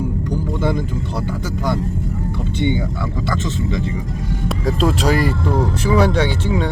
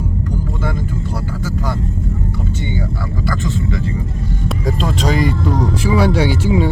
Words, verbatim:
봄보다는 좀 더 따뜻한, 덥지 않고 딱 좋습니다 지금. 또 저희 또 식물관장이 찍는